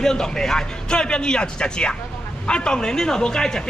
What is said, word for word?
两栋袂害，退兵以后就食食。啊，当然恁若无该食。